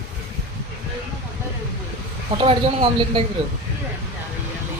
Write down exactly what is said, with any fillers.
മുട്ട മേടിച്ചോണ്ട് ഓംലെറ്റ് ഉണ്ടാക്കി തരുമോ?